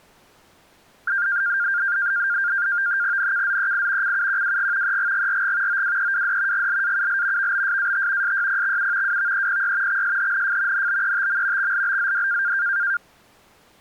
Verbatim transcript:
(no speech)